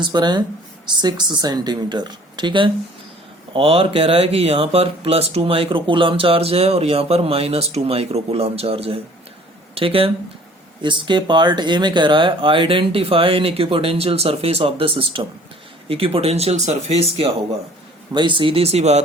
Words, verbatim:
पर है six centimetre, ठीक है। और कह रहा है कि यहाँ पर प्लस टू माइक्रोकूलम चार्ज है और यहाँ पर माइनस टू माइक्रोकूलम चार्ज है, ठीक है। इसके पार्ट ए में कह रहा है identify N equipotential surface of the system. Equipotential surface क्या होगा भाई, सीधी सी बात